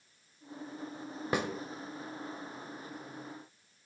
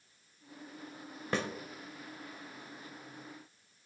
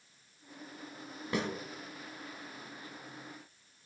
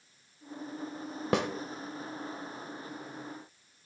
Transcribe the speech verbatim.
(no speech)